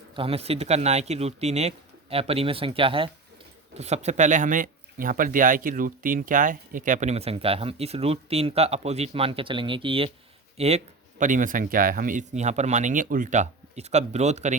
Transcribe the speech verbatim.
तो हमें सिद्ध करना है कि रूट तीन एक अपरिमेय संख्या है। तो सबसे पहले हमें यहाँ पर दिया है कि रूट तीन क्या है, एक अपरिमेय संख्या है। हम इस रूट तीन का अपोजिट मान के चलेंगे कि ये एक परिमेय संख्या है। हम इस यहाँ पर मानेंगे उल्टा, इसका विरोध करेंगे।